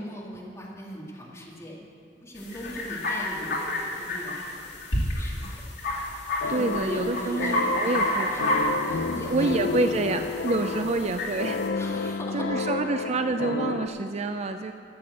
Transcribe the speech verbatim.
默不会花费很长时间，行动是很便利的。对的，有的时候我也会，我也会这样，有时候也会，就是刷着刷着就忘了时间了，就